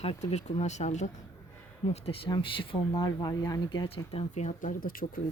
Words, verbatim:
Farklı bir kumaş aldık. Muhteşem şifonlar var, yani gerçekten fiyatları da çok uygun.